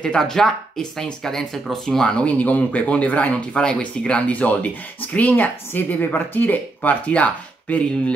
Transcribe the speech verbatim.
età già e sta in scadenza il prossimo anno, quindi comunque con De Vrij non ti farai questi grandi soldi. Skriniar, se deve partire, partirà per il